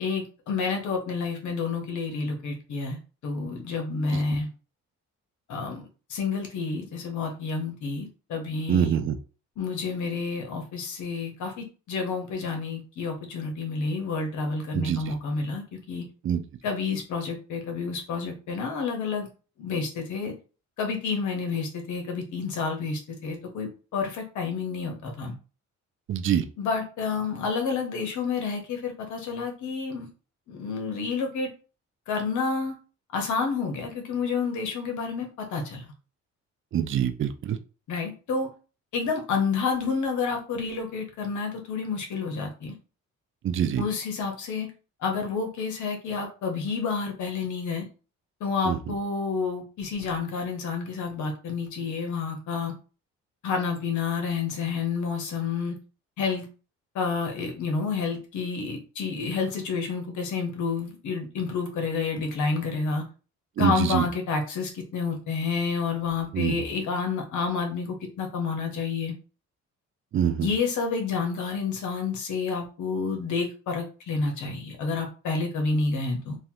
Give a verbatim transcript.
एक मैंने तो अपनी लाइफ में दोनों के लिए रिलोकेट किया है। तो जब मैं अ, सिंगल थी, जैसे बहुत यंग थी, हुँ, तभी हुँ, हुँ। मुझे मेरे ऑफ़िस से काफ़ी जगहों पे जाने की अपॉर्च्युनिटी मिली, वर्ल्ड ट्रैवल करने जी, का जी। मौका मिला क्योंकि हुँ, जी, जी। कभी इस प्रोजेक्ट पे, कभी उस प्रोजेक्ट पे ना अलग-अलग भेजते थे। कभी तीन महीने भेजते थे, कभी तीन साल भेजते थे, तो कोई परफेक्ट टाइमिंग नहीं होता था। जी। बट अम, अलग-अलग देशों में रह के फिर पता चला कि उम, रिलोकेट करना आसान हो गया क्योंकि मुझे उन देशों के बारे में पता चला, जी, बिल्कुल। राइट? तो एकदम अंधाधुन अगर आपको रिलोकेट करना है तो थोड़ी मुश्किल हो जाती है। जी, जी। उस हिसाब से अगर वो केस है कि आप कभी बाहर पहले नहीं गए, तो हुँ, हुँ। आपको किसी जानकार इंसान के साथ बात करनी चाहिए, वहाँ का खाना-पीना, रहन-सहन, मौसम, हेल्थ का ए यू नो हेल्थ की ची हेल्थ सिचुएशन को कैसे इम्प्रूव इ इम्प्रूव करेगा या डिक्लाइन करेगा। जी, काम जी। वहाँ के टैक्सेस कितने होते हैं और वहाँ पे हुँ, एक आन आम आदमी को कितना कमाना चाहिए। हुँ, हुँ। ये सब एक जानकार इंसान से आपको देख परख लेना चाहिए, अगर आप पहले कभी नहीं गए हैं तो।